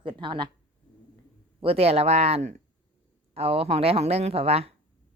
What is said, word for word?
ขึ้นเฮานะบ่เตี้ยละว่านเอาห้องใดห้องหนึ่งเพราะว่า